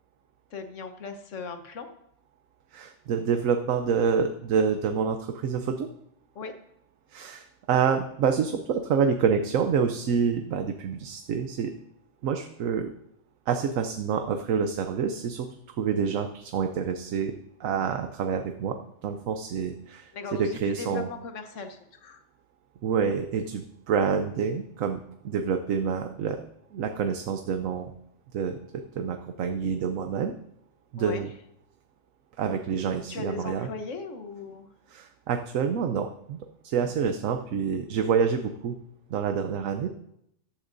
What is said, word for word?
Tu as mis en place euh, un plan? De développement de, de, de mon entreprise de photo. Oui. Euh, ben, c'est surtout à travers les connexions, mais aussi ben, des publicités. C'est, moi, je peux assez facilement offrir le service. C'est surtout de trouver des gens qui sont intéressés à, à travailler avec moi. Dans le fond, c'est, D'accord, c'est de donc c'est du créer son... développement commercial surtout. Ouais, et du branding, comme développer ma, la, la connaissance de mon, de, de, de ma compagnie et de moi-même, de, Oui. avec les gens Tu as ici à des Montréal. employés ou... Actuellement, non. C'est assez récent, puis j'ai voyagé beaucoup dans la dernière année.